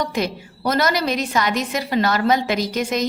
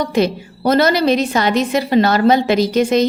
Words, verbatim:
थे। उन्होंने मेरी शादी सिर्फ नॉर्मल तरीके से ही